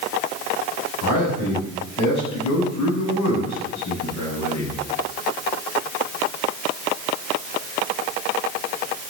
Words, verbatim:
I think best to go through the woods, said the fair lady.